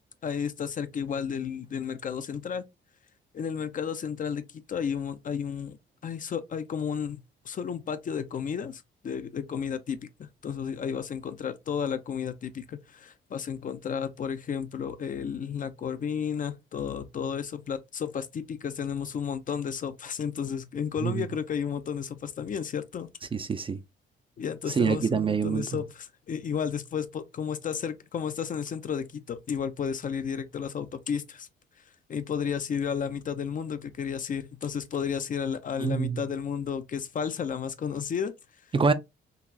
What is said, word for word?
Ahí está cerca igual del, del Mercado Central. En el Mercado Central de Quito hay un, hay un, hay, so- hay como un, solo un patio de comidas, de, de comida típica. Entonces ahí vas a encontrar toda la comida típica. Vas a encontrar, por ejemplo, el, la corvina, todo, todo eso, plat- sopas típicas, tenemos un montón de sopas. Entonces, en Colombia Mm, creo que hay un montón de sopas también, ¿cierto? sí, sí, sí. Ya, entonces Sí, aquí tenemos un también hay un montón de montón. sopas. I- igual después, po- como estás cerca, como estás en el centro de Quito, igual puedes salir directo a las autopistas. Y podrías ir a la mitad del mundo que querías ir. Entonces podrías ir a la, a la mitad Mm. del mundo que es falsa, la más conocida. ¿Y cuál?